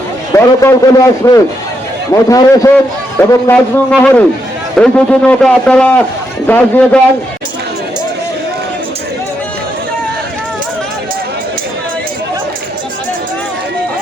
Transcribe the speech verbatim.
বড় কল চলে আসবে মোছার হোসেন এবং নাজমুল মোহরে। এই দুটি নৌকা আপনারা জাহাজ নিয়ে যান।